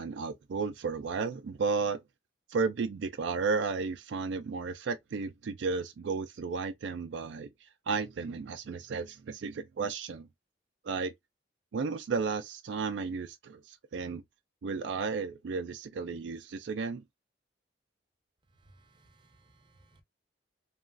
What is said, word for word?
an out rule for a while, but for a big declutter, I found it more effective to just go through item by item and ask myself specific question. Like, when was the last time I used this? And will I realistically use this again?